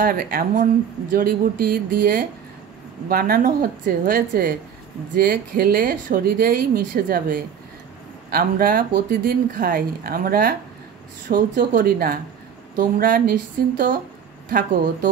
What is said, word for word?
আর এমন জড়িবুটি দিয়ে বানানো হচ্ছে হয়েছে যে খেলে শরীরেই মিশে যাবে। আমরা প্রতিদিন খাই, আমরা শৌচ করি না। তোমরা নিশ্চিন্ত থাকো।